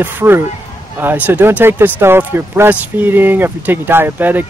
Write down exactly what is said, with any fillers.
the fruit. Uh, so don't take this though if you're breastfeeding, or if you're taking diabetic